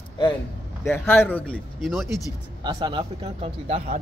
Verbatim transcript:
and the hieroglyph. You know, Egypt as an African country that had